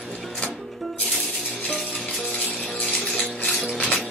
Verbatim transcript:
(no speech)